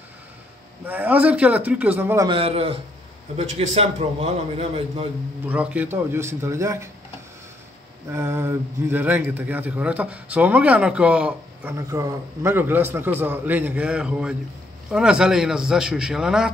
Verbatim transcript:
Azért kellett trükköznöm vele, mert ebben csak egy szemprom van, ami nem egy nagy rakéta, hogy őszinte legyek. Minden rengeteg játék van rajta. Szóval magának a, annak a Mega Glass-nek az a lényege, hogy van az elején az az esős jelenet,